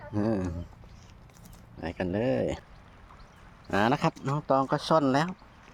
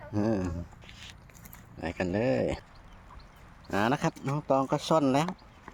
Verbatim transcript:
ไปกันเลยอ่านะครับน้องตองก็ซ่อนแล้ว